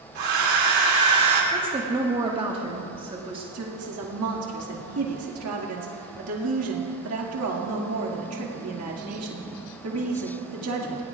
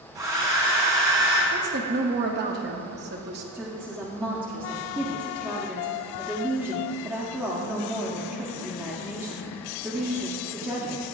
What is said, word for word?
Let's think no more about her. So Kosturz is a monstrous and hideous extravagance, a delusion, but after all no more than a trick of the imagination. The reasons, the judgment,